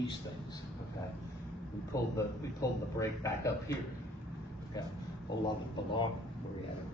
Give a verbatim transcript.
these things, okay? We pulled the we pulled the brake back up here. Okay, a whole lot of belong where we had it.